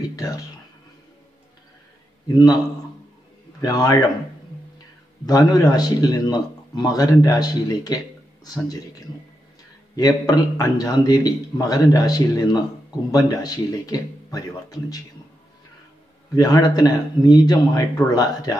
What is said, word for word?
Jupiter. ഇന്ന് വ്യാഴം ധനുരാശിയിൽ നിന്ന് മകരൻ രാശിയിലേക്ക് സഞ്ചരിക്കുന്നു. ഏപ്രിൽ അഞ്ചാം തീയതി മകരൻ രാശിയിൽ നിന്ന് കുംഭൻ രാശിയിലേക്ക് പരിവർത്തനം ചെയ്യുന്നു. വ്യാഴത്തിന് നീചമായിട്ടുള്ള